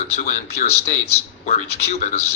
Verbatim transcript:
two n pure states, where each qubit is